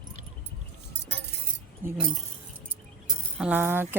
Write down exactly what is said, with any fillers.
ఇదిగోండి అలా